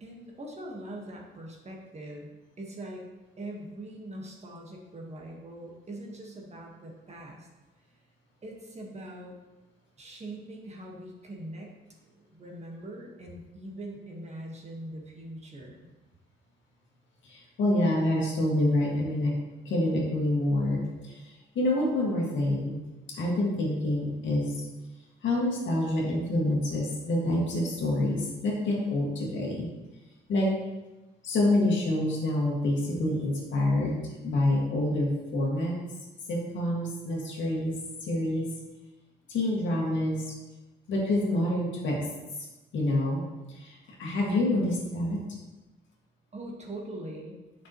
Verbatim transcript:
And also, I love that perspective. It's like every nostalgic revival isn't just about the past, it's about shaping how we connect, remember, and even imagine the future. Well, yeah, that's totally right. I mean, I couldn't agree more. You know what? One more thing I've been thinking is how nostalgia influences the types of stories that get old today. Like, so many shows now are basically inspired by older formats, sitcoms, mysteries, series, teen dramas, but with modern twists, you know? Have you noticed that? Oh, totally.